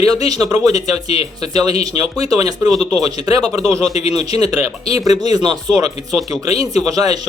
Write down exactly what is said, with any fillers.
Періодично проводяться ці соціологічні опитування з приводу того, чи треба продовжувати війну, чи не треба. І приблизно сорок відсотків українців вважають, що